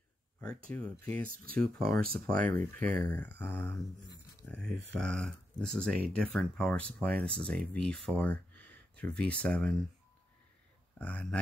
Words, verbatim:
Part two of P S two power supply repair. Um, I've, uh, this is a different power supply. This is a V four through V seven. Uh,